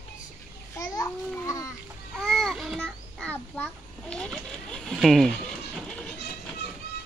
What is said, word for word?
Enak tabak.